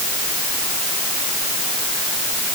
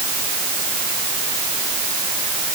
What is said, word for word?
(no speech)